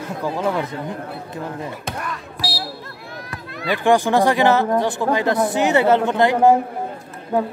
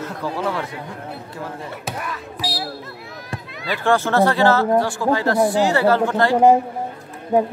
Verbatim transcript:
कपाला भर्छ के भन्ने net cross हुन सकेन जसको फाइदा सिधै गोलकोटलाई